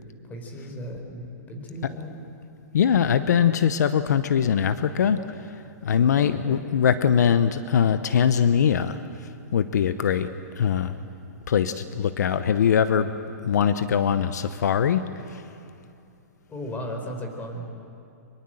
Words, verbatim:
Places uh, been to? Uh, yeah, I've been to several countries in Africa. I might recommend uh, Tanzania would be a great uh, place to look out. Have you ever wanted to go on a safari? Oh wow, that sounds like fun.